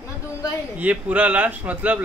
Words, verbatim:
मैं दूंगा ही नहीं। ये पूरा लास्ट मतलब